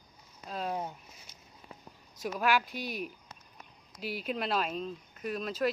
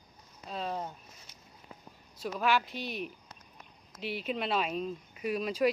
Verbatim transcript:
สุขภาพที่ดีขึ้นมาหน่อยคือมันช่วย